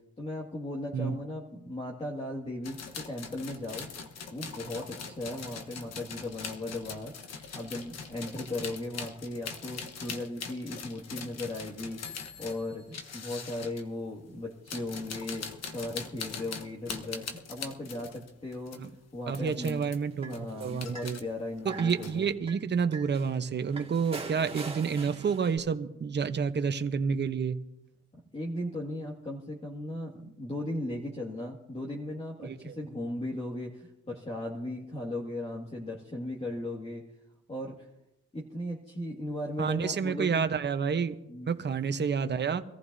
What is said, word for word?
तो मैं आपको बोलना हम्म। चाहूँगा ना, माता लाल देवी के टेम्पल में जाओ। वो बहुत अच्छा है, वहाँ पे माता जी का बना हुआ दरबार। आप जब एंटर करोगे वहाँ पे आपको दुर्गा जी की एक मूर्ति नजर आएगी। और बहुत सारे वो बच्चे होंगे, सारे खेल रहे होंगे इधर उधर। आप वहाँ पे जा सकते हो, वहाँ पे काफी अच्छा अपनी। एनवायरनमेंट होगा हाँ, वहाँ पे। बहुत प्यारा तो ये इन्वायरमेंट ये है। ये कितना दूर है वहां से, और मेरे को क्या एक दिन इनफ होगा ये सब जा, जाके दर्शन करने के लिए? एक दिन तो नहीं, आप कम से कम ना दो दिन लेके चलना। दो दिन में ना आप ठीक अच्छे है। से घूम भी लोगे, प्रसाद भी खा लोगे, आराम से दर्शन भी कर लोगे। और इतनी अच्छी इन्वायरमेंट है खाने ना, आप से मेरे को बोलोगे। याद आया भाई, मैं खाने से याद आया।